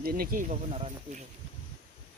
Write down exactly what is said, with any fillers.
Di niki iba po narana tilo.